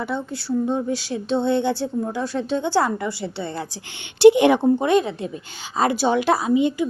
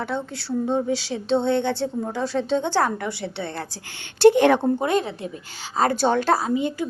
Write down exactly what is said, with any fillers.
টাও কি সুন্দর বেশ সেদ্ধ হয়ে গেছে, কুমড়োটাও সেদ্ধ হয়ে গেছে, আমটাও সেদ্ধ হয়ে গেছে। ঠিক এরকম করে এটা দেবে। আর জলটা আমি একটু